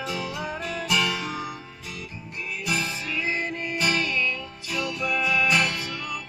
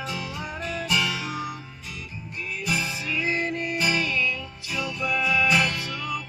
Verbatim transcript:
(no speech)